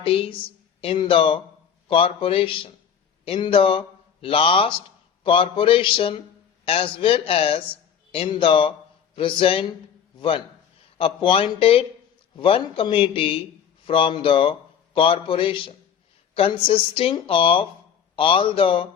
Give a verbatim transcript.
parties in the corporation. In the last corporation as well as in the present one. Appointed one committee from the corporation consisting of all the